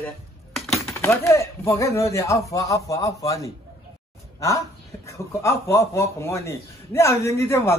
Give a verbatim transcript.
我这放个牛的阿佛阿佛阿佛你，啊，阿佛阿佛恐我你，你要是你这玩。